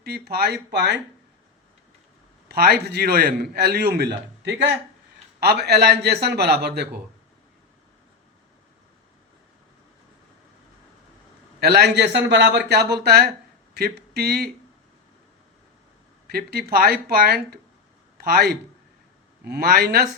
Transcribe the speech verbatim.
पचपन पॉइंट पाँच zero M M L U मिला। ठीक है, अब एलाइजेशन बराबर देखो, एलाइजेशन बराबर क्या बोलता है, fifty fifty five point five minus